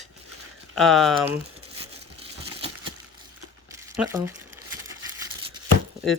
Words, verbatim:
Um, uh-oh. It